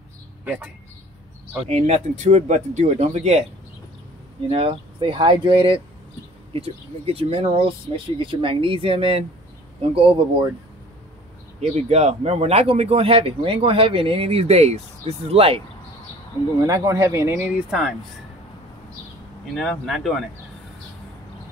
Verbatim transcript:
Este. Okay. Ain't nothing to it but to do it. Don't forget, you know, stay hydrated. Get your get your minerals. Make sure you get your magnesium in. Don't go overboard. Here we go. Remember, we're not going to be going heavy. We ain't going heavy in any of these days. This is light. We're not going heavy in any of these times. You know, not doing it.